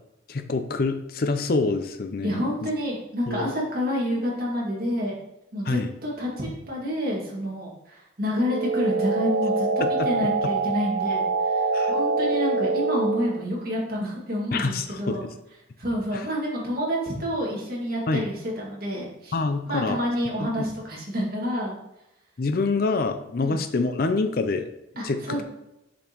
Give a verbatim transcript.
結構く、辛そうですよいや、ね。ずっ本当になんかと。朝から夕方までで、もうずっはい。と立ちっぱで、その流れてくるじゃがいもをずっと見てなきゃいけないんで、本当になんか今思えばよくやったなって思うんですけど、そうです。そうそう。まあでも友達と一緒にやっはい。たりしてたので、ああ、だまあたから、まにお話とかしながら、自分が逃うん。しても何人かであ、そう、チェックとか。